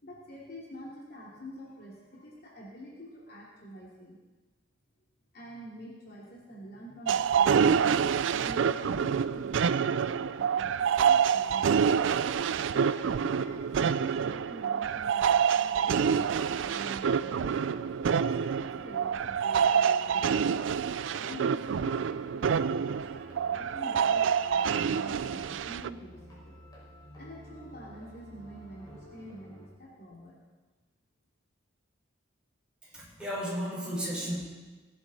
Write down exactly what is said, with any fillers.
But safety is not just the absence of risk, it is the ability to act wisely and make choices and learn from mistakes and move forward together. Safety isn't about perfection, it's about choosing what matters most and letting go of what serves the long term well being. So, letting go without being losing. And the true balance is knowing when to stay and when to step forward. Yeah, it was a wonderful session.